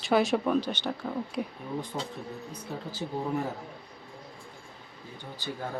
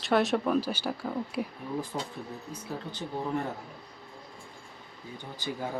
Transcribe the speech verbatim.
ছয়শো পঞ্চাশ টাকা। ওকে, এগুলো সফট ফেব্রিক। স্কার্ট হচ্ছে গরমের আরাম, এটা হচ্ছে গাঢ়